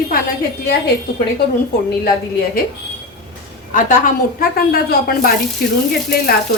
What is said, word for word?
पानं घेतली आहेत, तुकडे करून फोडणीला दिली आहे. आता हा मोठा कांदा जो आपण बारीक चिरून घेतलेला तो